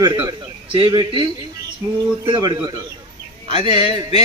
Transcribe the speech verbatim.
పెడతావు, చేయి పెట్టి స్మూత్ గా పడిపోతావు. అదే